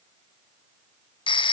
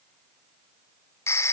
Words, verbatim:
(no speech)